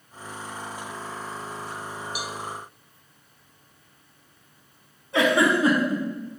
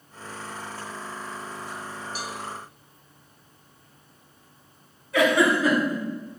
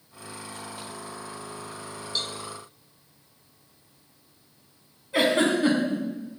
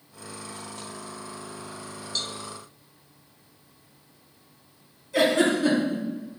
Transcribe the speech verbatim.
(no speech)